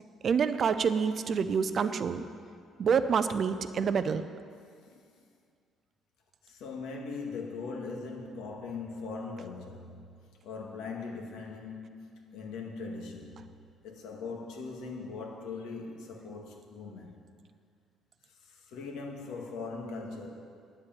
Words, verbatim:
Indian culture needs to reduce control. Both must meet in the middle. So maybe the goal isn't copying foreign culture or blindly defending Indian tradition. It's about choosing what truly supports women. Freedom for foreign culture